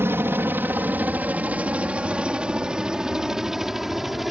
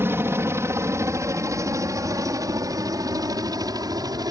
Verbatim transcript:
(no speech)